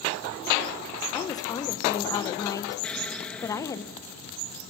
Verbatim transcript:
I was fond of staying out at night, but I had